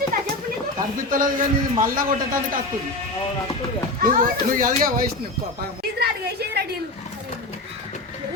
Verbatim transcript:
కనిపిస్తలేదు కానీ మళ్ళా కొట్టడానికి వస్తుంది. నువ్వు నువ్వు అదిగా వైష్ణవ్